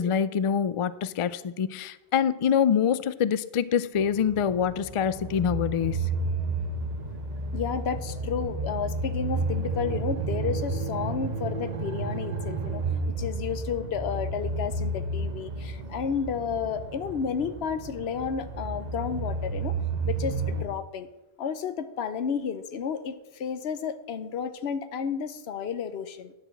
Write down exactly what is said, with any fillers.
like you know water scarcity, and you know most of the district is facing the water scarcity nowadays. Yeah, that's true. Uh, speaking of Dindigul, you know, there is a song for that biryani itself, you know, which is used to uh, telecast in the T V. And, uh, you know, many parts rely on uh, groundwater, you know, which is dropping. Also, the Palani Hills, you know, it faces a encroachment and the soil erosion.